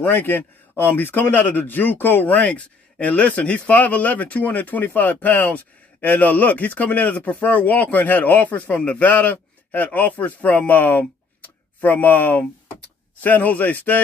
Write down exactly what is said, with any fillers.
ranking. Um, he's coming out of the JUCO ranks. And listen, he's five eleven, two hundred twenty-five pounds. And uh, look, he's coming in as a preferred walker and had offers from Nevada, had offers from um, from um, San Jose State.